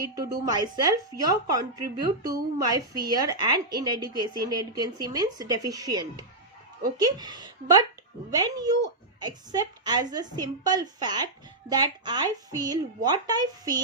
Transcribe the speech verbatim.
need to do myself. You contribute to my fear and inadequacy. Inadequacy means deficient. Okay, but when you accept as a simple fact that I feel what I feel